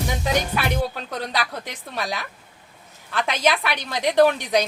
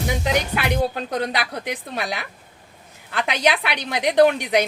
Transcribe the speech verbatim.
नंतर एक साडी ओपन करून दाखवतेस तुम्हाला. आता या साडीमध्ये दोन डिझाईन